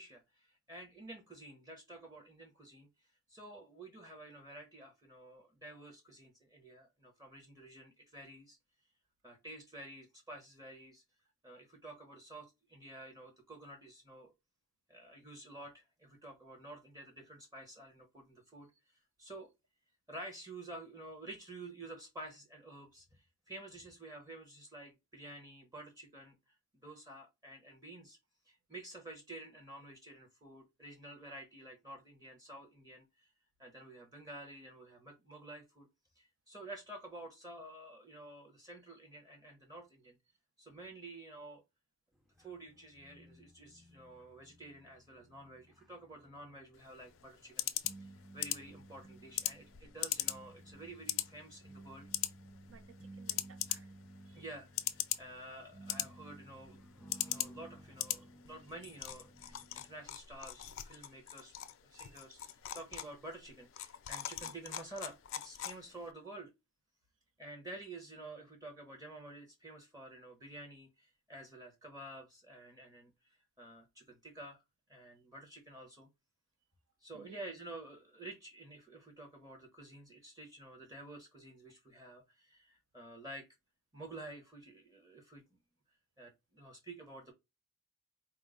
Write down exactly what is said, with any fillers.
Asia. And Indian cuisine. Let's talk about Indian cuisine. So we do have a you know variety of you know diverse cuisines in India. You know from region to region it varies. Uh, taste varies, spices varies. Uh, if we talk about South India, you know the coconut is you know uh, used a lot. If we talk about North India, the different spices are you know put in the food. So rice use of you know rich use, use of spices and herbs. Famous dishes we have famous dishes like biryani, butter chicken, dosa, and and beans. Mix of vegetarian and non-vegetarian food. Regional variety like North Indian, South Indian. And then we have Bengali. Then we have Mug- Mughlai food. So let's talk about so, you know the Central Indian and, and the North Indian. So mainly you know the food you choose here is, is just you know vegetarian as well as non-veg. If you talk about the non-veg, we have like butter chicken, very very important dish, and it, it does you know it's a very very famous in the world. Butter chicken and tartar. Yeah, uh, I have heard you know you know a lot of you know not many you know international stars, filmmakers, singers talking about butter chicken and chicken tikka masala. It's famous throughout the world. And Delhi is, you know, if we talk about Jama Masjid, it's famous for, you know, biryani as well as kebabs and and then uh, chicken tikka and butter chicken also. So India is, you know, rich in if, if we talk about the cuisines, it's rich, you know, the diverse cuisines which we have, uh, like Mughlai. If we if we uh, you know speak about the